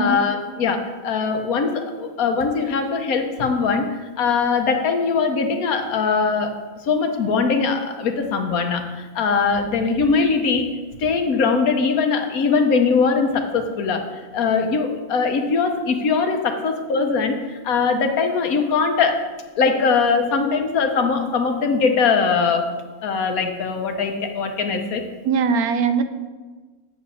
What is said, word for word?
uh, yeah uh, once uh, once you have to help someone, uh, that time you are getting a, uh, so much bonding uh, with someone, uh, then humility, staying grounded even even when you are in successful, uh, you uh, if you are if you are a success person, uh, that time uh, you can't uh, like uh, sometimes uh, some of, some of them get uh, uh, like uh, what I ca- what can I say. Yeah, I understand.